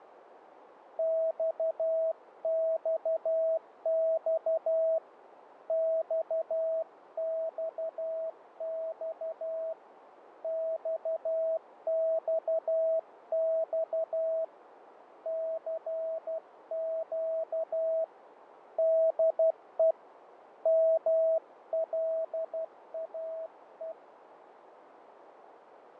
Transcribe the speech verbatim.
(no speech)